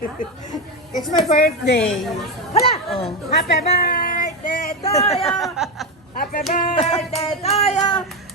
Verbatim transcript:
It's my birthday. Hala! Oh. Happy birthday to you! Happy birthday to you!